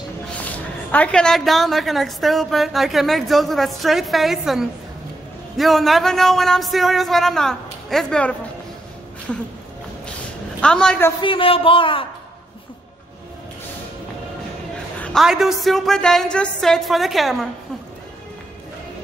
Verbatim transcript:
I can act dumb, I can act stupid, I can make jokes with a straight face, and you'll never know when I'm serious, when I'm not. It's beautiful. I'm like the female Borat. I do super dangerous shit for the camera.